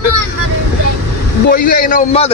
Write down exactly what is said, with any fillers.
Boy, you ain't no mother.